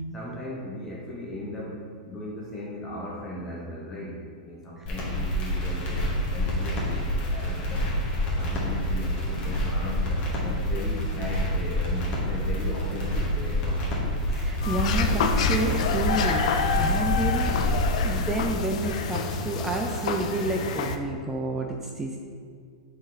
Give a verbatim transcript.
Sometimes we actually end up doing the same with our friends as well, right? I mean, sometimes we feel very confused and sometimes we used to make fun of them in a very sad way, I mean, in a very offensive way. Yeah, that's so true. And you know, then when it comes to us, we'll be like, oh my god, it's this